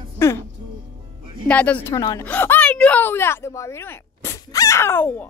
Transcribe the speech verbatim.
That doesn't turn on. I know that! Then why are we doing it? Ow!